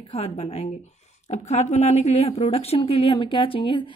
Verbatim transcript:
खाद बनाएंगे। अब खाद बनाने के लिए, प्रोडक्शन के लिए हमें क्या चाहिए,